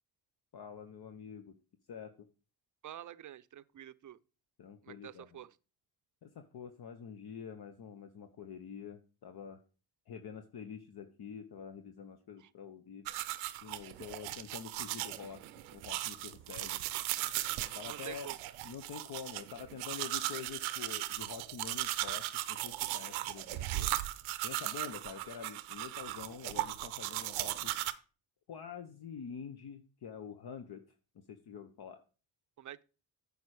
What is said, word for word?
Fala, meu amigo, tudo certo? Fala, grande, tranquilo, tu. Como é que tá essa Tranquilidade. força? Essa força, mais um dia, mais um, mais uma correria. Tava revendo as playlists aqui, tava revisando as coisas para ouvir. Eu tô tentando fugir do rock, o rock me persegue. Tava Não tem até, como. não tem como, eu tava tentando ouvir coisas tipo de rock menos forte, não sei se você conhece, por exemplo. Tem essa banda, cara, que era metalzão, agora eles estão fazendo um rock quase indie, que é o Hundred, não sei se tu já ouviu falar. Como é que.